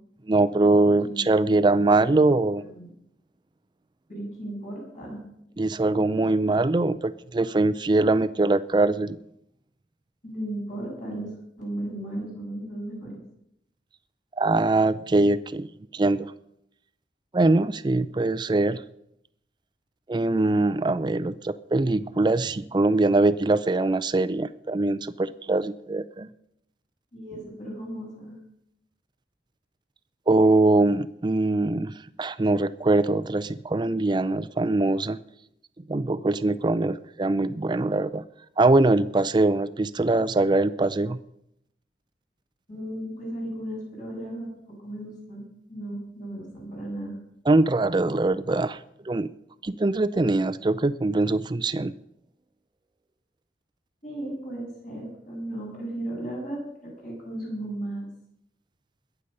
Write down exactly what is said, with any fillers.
No, pero Charlie era malo o Pero ¿qué importa? hizo algo muy malo, para que le fue infiel, la metió a la cárcel. No importa, los hombres malos son los mejores. Ah, ok, ok, entiendo. Bueno, sí, puede ser. Em, a ver, otra película, sí, colombiana, Betty la Fea, una serie, también súper clásica de acá. Y es súper famosa. O, mm, ah, no recuerdo otra así colombiana famosa. Es que tampoco el cine colombiano es que sea muy bueno, la verdad. Ah, bueno, El Paseo, ¿has visto la saga del Paseo? Mm, pues algunas, pero la verdad tampoco me gustan. No, no me gustan para nada. Son raras, la verdad, pero un poquito entretenidas, creo que cumplen su función. Sí, puede ser, pero no, prefiero, la verdad, creo que consumo más.